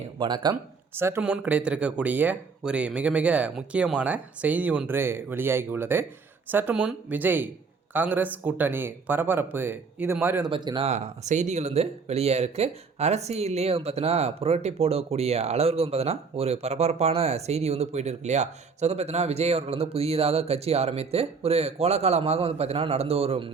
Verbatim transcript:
வணக்கம். சற்று முன் கிடைத்திருக்கக்கூடிய ஒரு மிக மிக முக்கியமான செய்தி ஒன்று வெளியாகியுள்ளது. சற்று முன் விஜய் காங்கிரஸ் கூட்டணி பரபரப்பு இது மாதிரி வந்து பார்த்திங்கன்னா செய்திகள் வந்து வெளியாக இருக்குது. அரசியலே வந்து பார்த்திங்கன்னா புரட்டி போடக்கூடிய அளவுக்கு வந்து பார்த்திங்கன்னா ஒரு பரபரப்பான செய்தி வந்து போயிட்டு இருக்கு இல்லையா. ஸோ வந்து பார்த்திங்கன்னா விஜய் அவர்கள் வந்து புதியதாக கட்சி ஆரம்பித்து ஒரு கோலகாலமாக வந்து பார்த்திங்கன்னா நடந்து வரும்